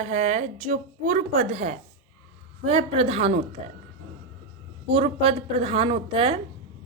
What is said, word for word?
है जो पूर्व पद है वह प्रधान होता है, पूर्व पद प्रधान होता है